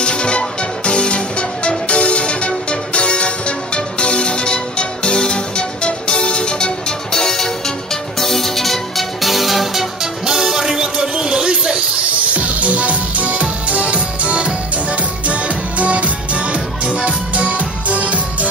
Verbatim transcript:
(no speech)